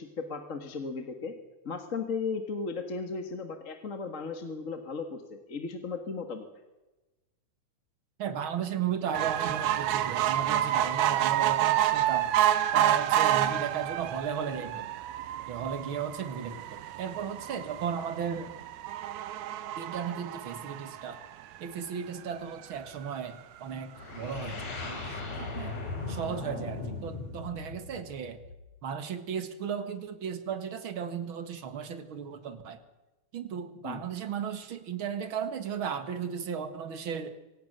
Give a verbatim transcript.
শিখতে পারতাম সেসব মুভি থেকে। মাঝখান থেকে একটু এটা চেঞ্জ হয়েছিল, বাট এখন আবার বাংলাদেশের মুভিগুলো ভালো করছে। এই বিষয়ে তোমার কি মতামত? হ্যাঁ, বাংলাদেশের মুভি তো আগে অনেক ভালো করতো। আমাদের হচ্ছে বাংলা আমরা শুনতাম, তারা হচ্ছে মুভি দেখার জন্য হলে হলে যাইতো, যে হলে গিয়ে হচ্ছে মুভি দেখতো। এরপর হচ্ছে যখন আমাদের ইন্টারনেটের যে ফেসিলিটিসটা, এই ফেসিলিটিসটা তো হচ্ছে এক সময় অনেক বড় হয়ে যায়, সহজ হয়ে যায় আর কি। তো তখন দেখা গেছে যে মানুষের টেস্ট গুলোও কিন্তু টেস্ট বার যেটা সেটাও কিন্তু হচ্ছে সময়ের সাথে পরিবর্তন হয়। কিন্তু বাংলাদেশের মানুষ ইন্টারনেটের কারণে যেভাবে আপডেট হইতেছে অন্য দেশের